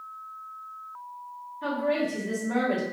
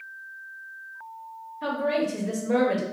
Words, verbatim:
How great is this mermaid?